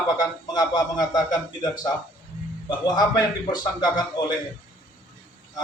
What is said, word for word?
Mengapa mengatakan tidak sah? Bahwa apa yang dipersangkakan oleh